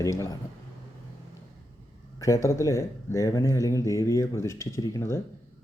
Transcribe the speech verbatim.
കാര്യങ്ങളാണ്. ക്ഷേത്രത്തിൽ ദേവനെ അല്ലെങ്കിൽ ദേവിയെ പ്രതിഷ്ഠിച്ചിരിക്കുന്നത്